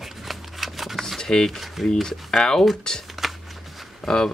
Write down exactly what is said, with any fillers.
Let's take these out of